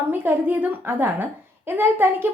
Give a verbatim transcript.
Mummy കരുതിയതും അതാണ്. എന്നാൽ തനിക്ക്